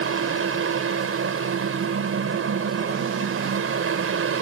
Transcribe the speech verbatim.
(no speech)